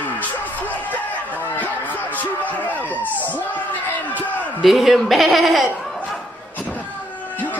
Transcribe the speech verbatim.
Just like that. Oh, one and done. Damn bad.